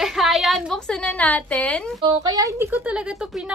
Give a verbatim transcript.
Ayan, buksan na natin. So, kaya hindi ko talaga to pinag